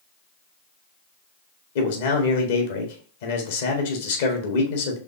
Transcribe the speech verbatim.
It was now nearly daybreak, and as the savages discovered the weakness of